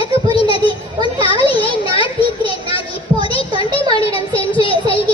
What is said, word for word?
எனக்கு புரிந்தது. உன் கவலையை நான் தீர்க்கிறேன். நான் இப்போதே தொண்டைமானிடம் சென்று செல்கிறேன்.